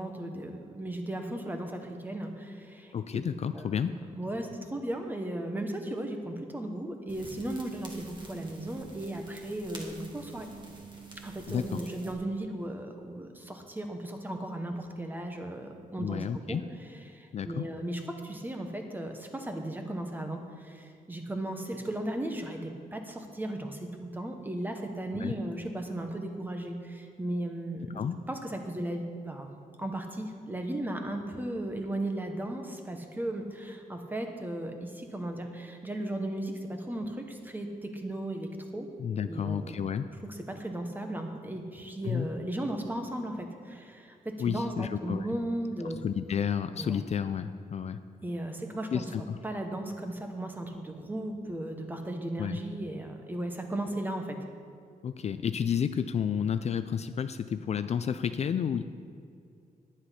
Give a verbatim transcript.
mais j'étais à fond sur la danse africaine. OK, d'accord, trop bien. Ouais, c'est trop bien et heu, même ça, tu vois, j'y prends plus tant de goût et sinon, non, je dansais beaucoup à la maison et après, heu, beaucoup en soirée. En fait, heu, D'accord. je vis dans une ville où, heu, où sortir on peut sortir encore à n'importe quel âge, heu, on danse Ouais, OK. beaucoup. D'accord. Mais, heu, mais je crois que tu sais, en fait, heu, je pense que ça avait déjà commencé avant. J'ai commencé parce que l'an dernier, j'arrêtais pas de sortir, je dansais tout le temps et là, cette année, Ouais, heu, je sais pas, ça m'a un peu découragée. Mais, hem, d'accord. je pense que c'est à cause de la enfin, en partie, la ville m'a un peu éloignée de la danse parce que, en fait, heu, ici, comment dire? Déjà, le genre de musique, c'est pas trop mon truc, c'est très techno, électro et D'accord, heu, OK, ouais. je trouve que c'est pas très dansable et puis, Mmh. heu, les gens dansent pas ensemble, en fait. En fait, tu Oui, danses dans je ton vois, ouais. monde, Genre heu, solidaire voilà. solitaire, ouais. Ouais, ouais. Et heu, c'est que moi je OK, ça conçois marche. pas la danse comme ça. Pour moi, c'est un truc de groupe, heu, de partage Ouais. d'énergie et heu et ouais, ça a commencé là, en fait. OK et tu disais que ton intérêt principal, c'était pour la danse africaine ou